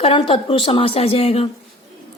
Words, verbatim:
करण तत्पुरुष समास आ जाएगा।